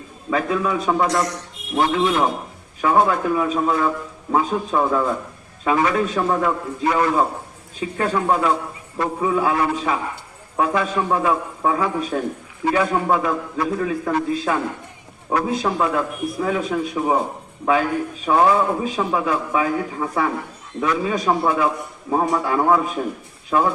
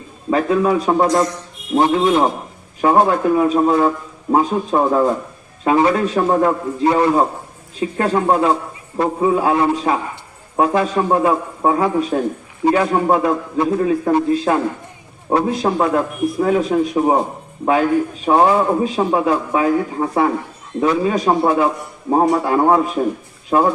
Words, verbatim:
বাইতুল মাল সম্পাদক মজিবুল হক, সহ বাইতুল মাল সম্পাদক মাসুদ সওদাগর, সাংগঠনিক সম্পাদক জিয়াউল হক, শিক্ষা সম্পাদক ফখরুল আলম শাহ, কথার সম্পাদক ফরহাদ হোসেন, ক্রীড়া সম্পাদক জহিরুল ইসলাম জিশান, অফিস সম্পাদক ইসমাইল হোসেন শুভ, সহ অফিস সম্পাদক বাইজিদ হাসান, ধর্মীয় সম্পাদক মোহাম্মদ আনোয়ার হোসেন, সহ